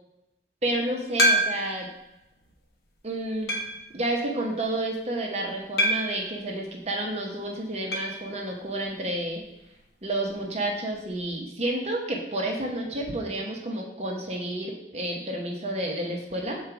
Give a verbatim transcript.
pero no sé, o sea, mm, ya ves que con todo esto de la reforma de que se les quitaron los dulces y demás fue una locura entre los muchachos y siento que por esa noche podríamos como conseguir el permiso de, de la escuela